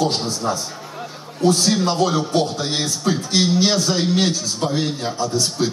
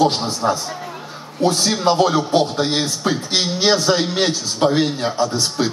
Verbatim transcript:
Кожен з нас. Усім на волю Бог дає іспит. І не займіть збавлення від іспиту.